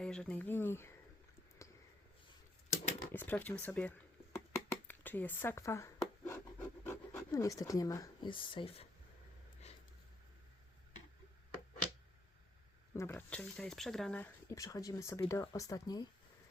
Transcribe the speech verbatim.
żadnej linii. I sprawdźmy sobie, czy jest sakwa. No niestety nie ma, jest safe. Dobra, czyli to jest przegrane i przechodzimy sobie do ostatniej